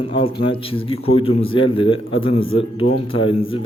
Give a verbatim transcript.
altına çizgi koyduğumuz yerlere adınızı, doğum tarihinizi